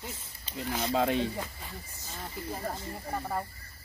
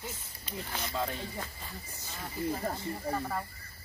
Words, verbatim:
Wis, mga bari. Ah, pigyan na niya para